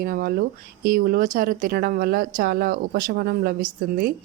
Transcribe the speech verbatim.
వాళ్ళు ఈ ఉలవచారు తినడం వల్ల చాలా ఉపశమనం లభిస్తుంది.